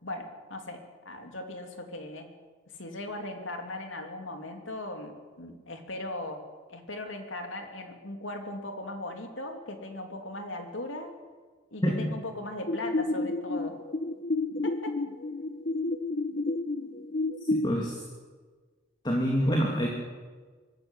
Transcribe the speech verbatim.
bueno, no sé, yo pienso que si llego a reencarnar en algún momento, espero, espero reencarnar en un cuerpo un poco más bonito, que tenga un poco más de altura y que tenga un poco más de plata sobre todo. Sí, pues también, bueno, hay